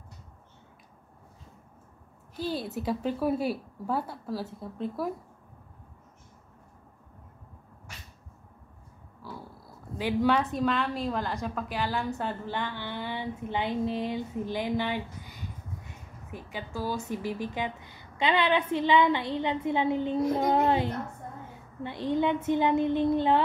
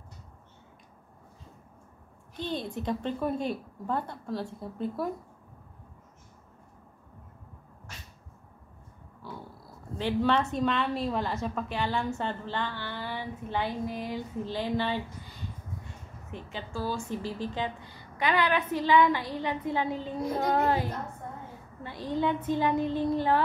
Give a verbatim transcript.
Hi, si Capricorn kay bata pa na si Capricorn. Oh, deadma si Mami, wala siya pakialam sa dulaan, si Lionel, si Leonard, si Kato, si Bibikat. Karara sila, nailad sila ni Lingloy. Nailad sila ni Lingloy.